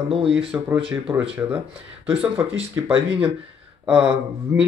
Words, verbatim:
ну и все прочее и прочее, да. То есть он фактически повинен а, в миллионах